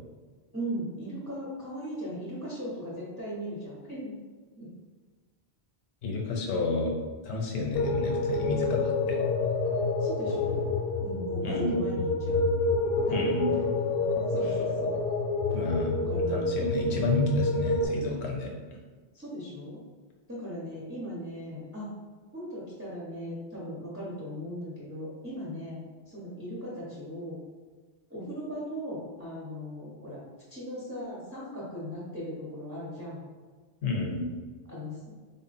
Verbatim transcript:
うん、イルカ可愛いじゃん。イルカショーとか絶対見るじゃん。イルカショー、楽しいよね。でもね、普通に水かかって。そうでしょう。うん、もう前にうん。前に行っちゃう。うん。そうそうそう。まあ、わかる。楽しいよね。一番人気だしね、水族館で。そうでしょだからね、今ね、あ、今度来たらね、多分わかると思うんだけど、今ね、そのイルカたちをお風呂場の、あの、ほら、縁のさ、三角になってるところあるじゃん。うん。あの、